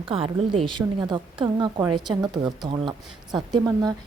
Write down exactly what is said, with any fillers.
നമുക്ക് ആരോടും ദേഷ്യം ഉണ്ടെങ്കിൽ അതൊക്കെ അങ്ങ് കുഴച്ചങ്ങ് തീർത്തോളാം. സത്യം പറഞ്ഞാൽ